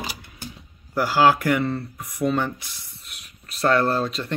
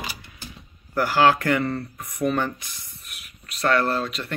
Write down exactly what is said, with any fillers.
the Harken Performance Sailor, which I think